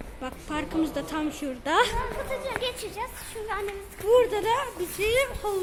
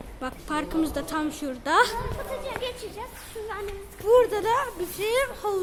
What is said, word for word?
Bak parkımız da tam şurada. Geçeceğiz. Burada da bizim havuz.